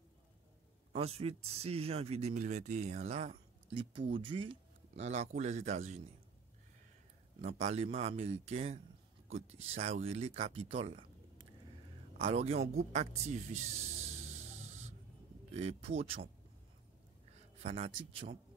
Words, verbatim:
Ensuite, six janvier deux mille vingt et un, là, il produit dans la cour des États-Unis. Dans le Parlement américain, côté ça relé Capitole. Alors, il y a un groupe activiste pro-Trump, fanatique Trump,